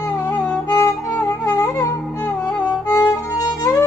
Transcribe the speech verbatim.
(no speech)